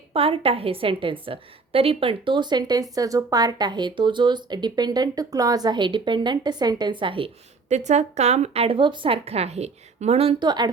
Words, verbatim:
part आहे सेंटेन्सचं, तरी पण तो सेंटेन्सचा जो पार्ट आहे, तो जो डिपेंडंट क्लॉज आहे, डिपेंडंट सेंटेन्स आहे, त्याचं काम ॲडव्हर्ब सारखं आहे, म्हणून तो ॲड